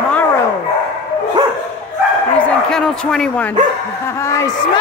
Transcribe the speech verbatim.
Maru. He's in kennel twenty-one.